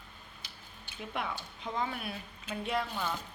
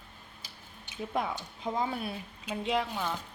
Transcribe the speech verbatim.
หรือเปล่าเพราะว่ามันมันแยกมา